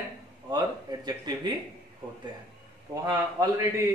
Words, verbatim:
और एडजेक्टिव ही होते हैं। तो वहाँ ऑलरेडी